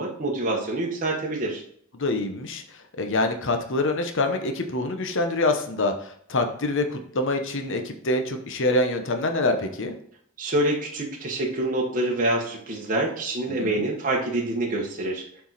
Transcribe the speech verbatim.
motivasyonu yükseltebilir. Bu da iyiymiş. Eee, yani katkıları öne çıkarmak ekip ruhunu güçlendiriyor aslında. Takdir ve kutlama için ekipte en çok işe yarayan yöntemler neler peki? Şöyle küçük teşekkür notları veya sürprizler kişinin Hı hı. emeğinin fark edildiğini gösterir.